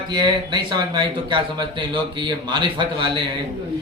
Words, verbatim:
नहीं समझ में आई तो क्या समझते हैं लोग कि ये मारिफत वाले हैं,